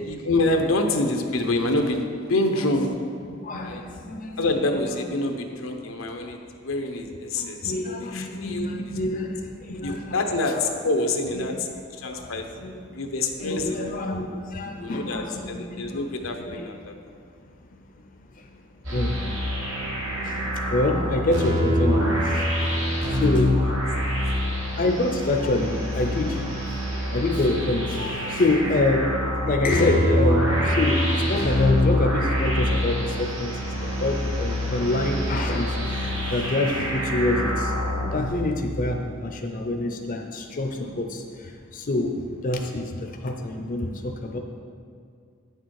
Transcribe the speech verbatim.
You may have done things in space, but you might not be being drunk. That's what the Bible says, do not be drunk in wine when it wherein is excess. You may feel it is you that thing that Paul was saying in that chapter five, you've experienced it. You know that there's, there's no greater feeling than that. Yeah. Well, I get your point. So I got to that job. I did. I did get your point. So, um, like I said, um, so it's not about drug abuse is not just about the substance, it's about the underlying issues that drive people towards it. Tackling it requires compassion, awareness, and strong supports. So that is the part I'm going to talk about.